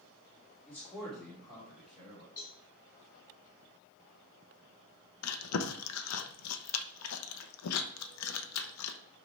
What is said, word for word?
It's horribly improper to care about it.